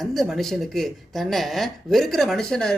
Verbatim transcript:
அந்த மனுஷனுக்கு தன்னை வெறுக்கிற மனுஷனை